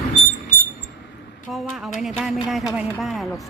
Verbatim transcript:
เพราะว่าเอาไว้ในบ้านไม่ได้ถ้าไว้ในบ้านอะหลบ